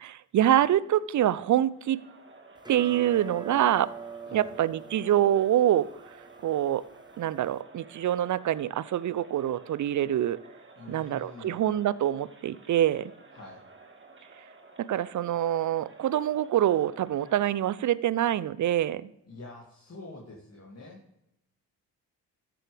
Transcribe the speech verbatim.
やる時は本気っていうのが、やっぱ日常をこう、なんだろう、日常の中に遊び心を取り入れる、うんうんなんだろう、基うん。本だと思っていて、はい。だからその、子供心を多分お互いに忘れてないので、いや、そうですよね。